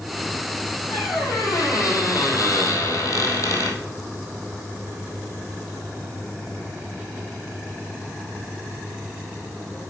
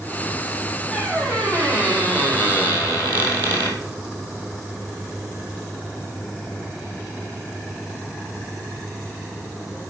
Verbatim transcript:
(no speech)